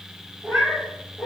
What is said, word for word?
(no speech)